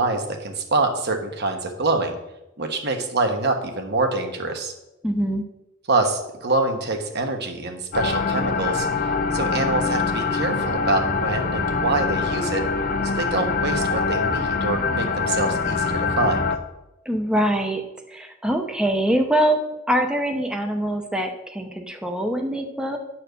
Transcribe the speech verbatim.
eyes that can spot certain kinds of glowing, which makes lighting up even more dangerous. Hmm. Plus, glowing takes energy and special chemicals, so animals have to be careful about when and why they use it so they don't waste what they need or make themselves easier to find. Right. Okay. Well, are there any animals that can control when they glow?